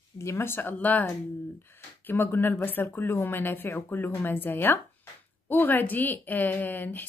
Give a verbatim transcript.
اللي ما شاء الله كما قلنا البصل كله منافع وكله مزايا. وغادي آه